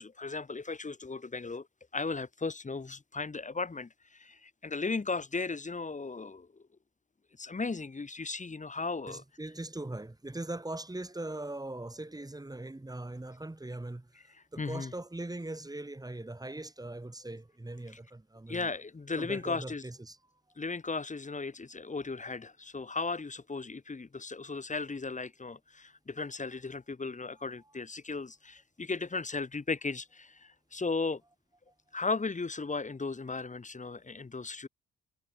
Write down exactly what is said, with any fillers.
for example, if I choose to go to Bangalore, I will have to first, you know, find the apartment, and the living cost there is, you know, it's amazing. You, you see, you know how. Uh, It's, it is too high. It is the costliest uh, cities in in uh, in our country. I mean, the cost Mhm. of living is really high. The highest, uh, I would say, in any other country. I mean, Yeah, the living compared to cost other is places. living cost is, you know, it's it's over your head. So how are you supposed, if you the sa- so the salaries are like, you know, different salaries, different people, you know, according to their skills, you get different salary package. So how will you survive in those environments, you know, in, in those situations?